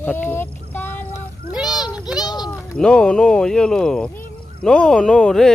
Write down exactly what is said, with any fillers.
Red color. Green, green. No, no, yellow. Green. No, no, red.